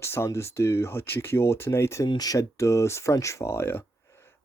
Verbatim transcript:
Sanders do hotchiki alternating, shed does French fire.